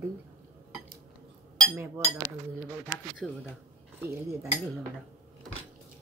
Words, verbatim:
đi mẹ bò đó rồi là bò thác cái khử đó ý là gì đánh được rồi đó